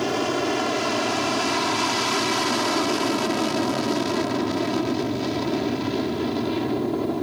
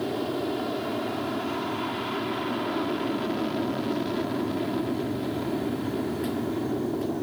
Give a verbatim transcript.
(no speech)